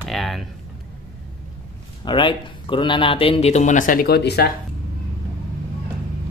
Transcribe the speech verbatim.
Ayan. Alright, kuruna natin dito muna sa likod isa.